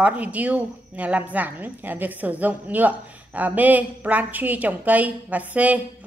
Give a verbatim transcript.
reduce làm giảm việc sử dụng nhựa, B. plant tree trồng cây và C.